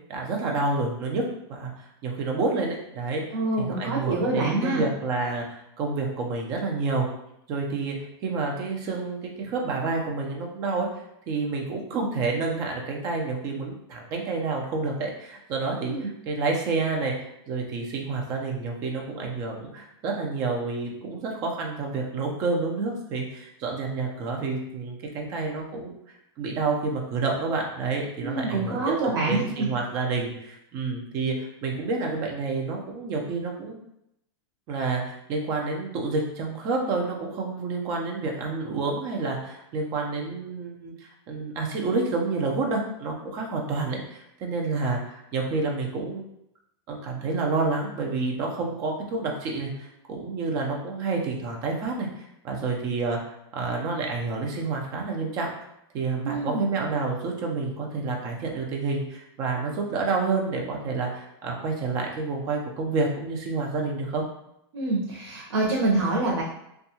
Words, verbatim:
đã rất là đau rồi, nó nhức và nhiều khi nó buốt lên ấy. Đấy, thì Ồ, nó cũng ảnh khó chịu hưởng với đến bạn cái ha. việc là công việc của mình rất là nhiều. Rồi thì khi mà cái xương cái cái khớp bả vai của mình nó cũng đau ấy, thì mình cũng không thể nâng hạ được cánh tay, nhiều khi muốn thẳng cánh tay ra còn không được đấy. Do đó thì Ừm. cái lái xe này, rồi thì sinh hoạt gia đình nhiều khi nó cũng ảnh hưởng rất là nhiều, vì cũng rất khó khăn trong việc nấu cơm, nấu nước, rồi dọn dẹp nhà cửa vì, ừm, cái cánh tay nó cũng bị đau khi mà cử động đó bạn. Đấy, thì nó lại Ừm, ảnh cũng hưởng tiếp khó cho tục đến bạn. sinh hoạt gia đình. Ừm, thì mình cũng biết là cái bệnh này nó cũng nhiều khi nó cũng là liên quan đến tụ dịch trong khớp thôi, nó cũng không liên quan đến việc ăn uống hay là liên quan đến, ừm, axit uric giống như là gút đâu, nó cũng khác hoàn toàn đấy. Thế nên là nhiều khi là mình cũng, ờ, cảm thấy là lo lắng bởi vì nó không có cái thuốc đặc trị này, cũng như là nó cũng hay thỉnh thoảng tái phát này, và rồi thì, ờ, ờ, nó lại ảnh hưởng đến sinh hoạt khá là nghiêm trọng. Thì, ờ, bạn có cái Ừm. mẹo nào giúp cho mình có thể là cải thiện được tình hình và nó giúp đỡ đau hơn để có thể là, à, quay trở lại cái guồng quay của công việc cũng như sinh hoạt gia đình được không? Ừm, ờ, cho mình hỏi là bạn